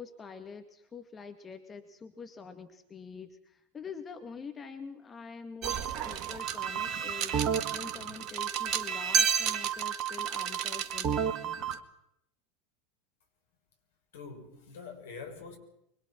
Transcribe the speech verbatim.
those pilots who fly jets at supersonic speeds, because the only time I move supersonic is when someone tells me the last tomato still answers when you call. True, the Air Force